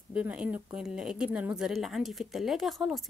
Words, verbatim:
بما ان الجبنه الموتزاريلا عندي في التلاجة خلاص